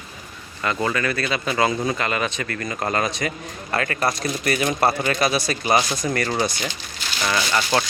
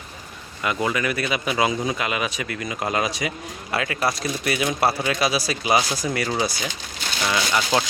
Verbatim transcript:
Golden নেভিতে কিন্তু আপনার রংধনু কালার আছে, বিভিন্ন কালার আছে। আর একটা কাজ কিন্তু পেয়ে যাবেন, পাথরের কাজ আছে, গ্লাস আছে, মেরুর আছে। আর পট